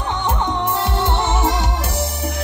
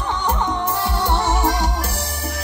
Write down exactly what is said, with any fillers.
(no speech)